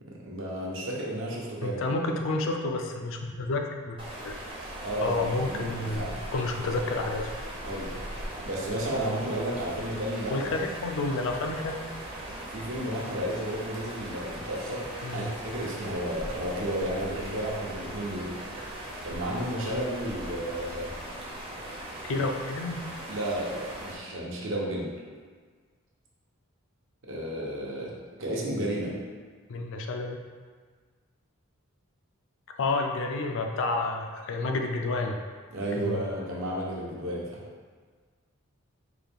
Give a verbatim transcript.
ما مش فاكر ان انا شفته انت كامل. ممكن تكون شفته بس مش متذكر. اه اه ممكن تكون مش متذكر احداثه. ممكن. بس مثلا انا ممكن اقول لك على فيلم تاني برضه. والخارج برضه من الافلام حلوه. في فيلم احمد عز برضه نزل متأخر، انا مم. مش فاكر اسمه، هو هو يعني الاختيار احمد الاثنين دول كان معاهم شلبي و... كيلو كده. لا لا مش مش كده وجن. آه... كان اسمه جريمة. من شلبي. اه الجريمه بتاع ماجد الكدواني. ايوه كان معاه ماجد الكدواني.